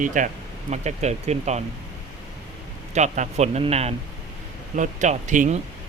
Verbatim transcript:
ที่จะมักจะเกิดขึ้นตอนจอดตากฝนนานๆรถจอดทิ้ง